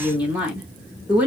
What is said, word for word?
Union line. The